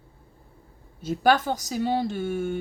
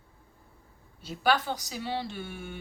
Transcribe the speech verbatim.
J'ai pas forcément de